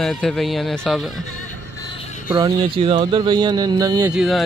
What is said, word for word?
इत्थे पईयां ने सब पुरानियां चीज़ां उधर पईयां ने, नवीं चीज़ां